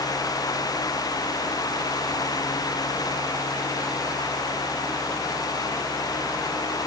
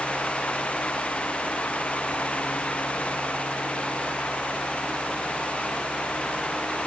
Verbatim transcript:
(no speech)